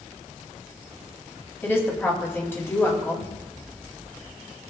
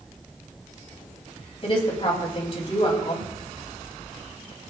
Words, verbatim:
It is the proper thing to do, Uncle.